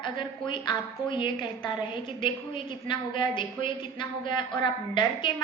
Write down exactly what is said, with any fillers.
अगर कोई आपको ये कहता रहे कि देखो ये कितना हो गया, देखो ये कितना हो गया, और आप डर के